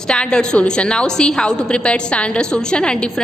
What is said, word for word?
standard solution. Now see how to prepare standard solution and different